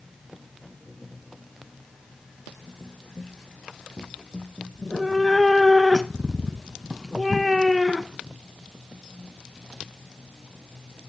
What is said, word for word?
(no speech)